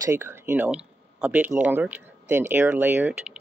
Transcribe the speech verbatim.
take, you know, a bit longer than air layered